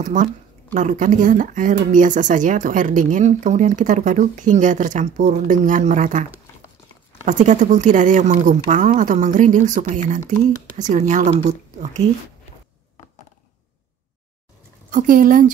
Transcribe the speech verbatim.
teman-teman. Larutkan dengan air biasa saja atau air dingin, kemudian kita aduk-aduk hingga tercampur dengan merata. Pastikan tepung tidak ada yang menggumpal atau menggerindil supaya nanti hasilnya lembut. Oke. Oke, lanjut.